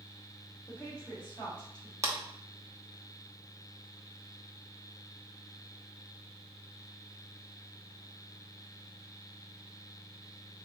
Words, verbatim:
The Patriots started to.